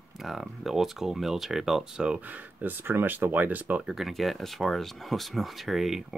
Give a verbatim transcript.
um, the old school military belt. So this is pretty much the widest belt you're going to get as far as most military